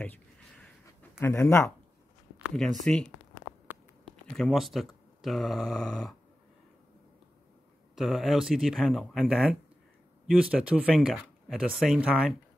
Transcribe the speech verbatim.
page. And then now you can see, you can watch the the the L C D panel, and then use the two finger at the same time